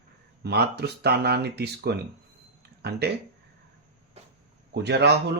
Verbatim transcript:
మాతృస్థానాన్ని తీసుకొని, అంటే కుజరాహులు